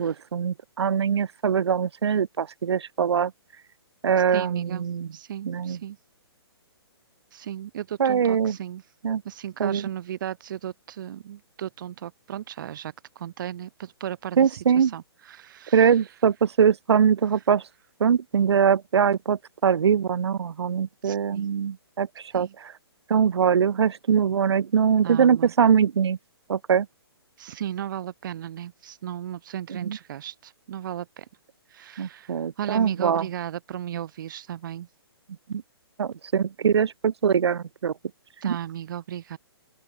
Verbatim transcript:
o assunto. Amanhã, se sabes alguma cena, pá, se quiseres falar, Sim, amiga. hum, Sim, né? sim, sim. Eu dou-te Pá, um toque, é, sim. é, Assim que haja olha, novidades, eu dou-te dou-te um toque. Pronto, já, já que te contei, né? Para te pôr a par da sim, sim, situação. credo, só para saber se realmente o rapaz, pronto, ainda há a hipótese de estar vivo ou não, realmente Sim, é, é puxado. sim. Então, vá, olha, o resto de uma boa noite, não, tenta Ah, não vá. pensar muito nisso, ok? Sim, não vale a pena, né? Senão uma pessoa entra em Uhum. desgaste. Não vale a pena. Ok, Olha, então amiga, vá. obrigada por me ouvir, está bem? Não, sempre que quiseres podes ligar, não te preocupes. Tá, amiga, obrigada.